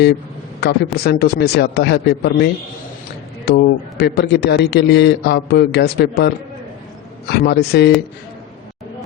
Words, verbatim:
काफ़ी परसेंट उसमें से आता है पेपर में। तो पेपर की तैयारी के लिए आप गैस पेपर हमारे से